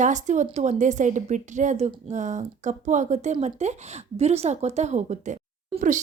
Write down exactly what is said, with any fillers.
ಜಾಸ್ತಿ ಹೊತ್ತು ಒಂದೇ ಸೈಡ್ ಬಿಟ್ಟರೆ ಅದು ಕಪ್ಪು ಆಗುತ್ತೆ ಮತ್ತು ಬಿರುಸಾಕೋತಾ ಹೋಗುತ್ತೆ. ಕೆಂಪು